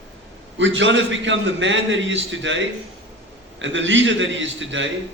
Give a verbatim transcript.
Would John have become the man that he is today and the leader that he is today